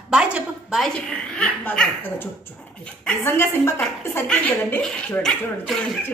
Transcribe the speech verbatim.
bye చెప్పు bye చెప్పు బాగా చూడు చూడు నిజంగా సింబా కరెక్ట్ సరిపోయింది కదండి చూడండి చూడండి చూడండి